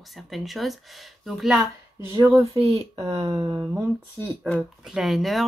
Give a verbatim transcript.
pour certaines choses. Donc là, j'ai refait euh, mon petit euh, liner.